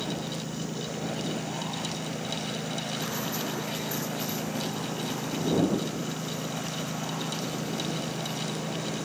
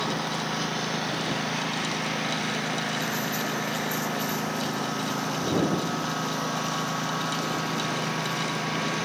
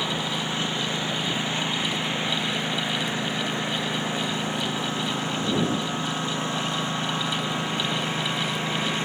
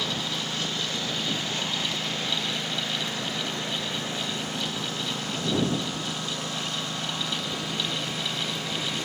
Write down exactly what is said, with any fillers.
(no speech)